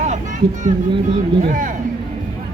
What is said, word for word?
Victor Yadav Lüge.